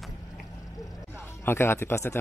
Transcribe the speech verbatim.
Encore à tes postes